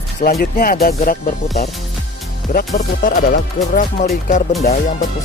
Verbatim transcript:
Selanjutnya ada gerak berputar. Gerak berputar adalah gerak melingkar benda yang berpusat